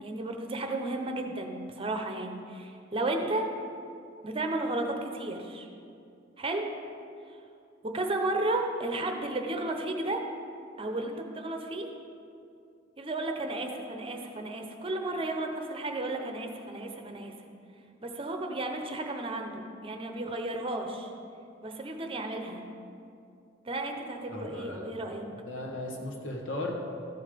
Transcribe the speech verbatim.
يعني برضو دي حاجة مهمة جدا بصراحة. يعني لو انت بتعمل غلطات كتير حلو وكذا مرة الحد اللي بيغلط فيك ده او اللي انت بتغلط فيه يفضل يقولك انا اسف انا اسف انا اسف، كل مرة يغلط نفس الحاجة يقولك انا اسف انا اسف انا اسف، بس هو ما بيعملش حاجة من عنده، يعني ما بيغيرهاش بس بيفضل يعملها. ده انت تعتبره ايه؟ ايه رأيك؟ ده اسمه استهتار